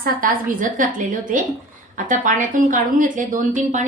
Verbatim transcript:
सहा तास भिजत घातलेले होते. आता पाण्यातून काढून घेतले. दोन तीन पाणी